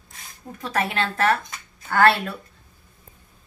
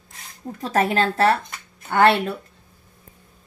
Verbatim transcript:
ఉప్పు తగినంత, ఆయిల్,